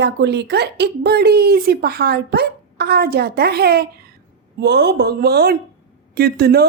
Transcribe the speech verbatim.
को लेकर एक बड़ी सी पहाड़ पर आ जाता है। वाह भगवान, कितना